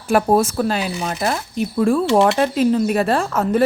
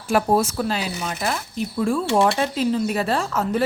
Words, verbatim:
ఇట్లా పోసుకున్నాయి అన్నమాట. ఇప్పుడు వాటర్ టిన్ ఉంది కదా, అందులో